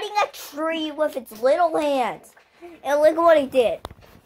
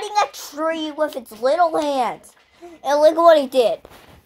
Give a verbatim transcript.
a tree with its little hands. And look what he did.